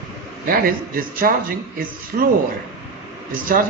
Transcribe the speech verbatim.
That is, discharging is slower. Discharging